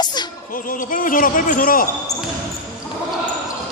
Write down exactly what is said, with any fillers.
줘, 줘, 줘, 빨리 줘라, 빨리 줘라.